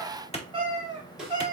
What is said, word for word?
(no speech)